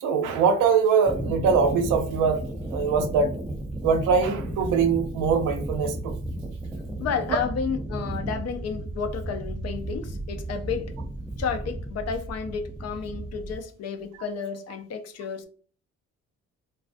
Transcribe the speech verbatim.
So, what are your little hobbies of your uh, yours that you are trying to bring more mindfulness to? Well, I've been uh, dabbling in watercoloring paintings. It's a bit chaotic, but I find it calming to just play with colors and textures.